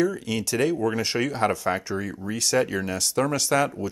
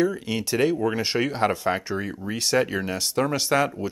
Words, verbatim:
And today we're going to show you how to factory reset your Nest thermostat, which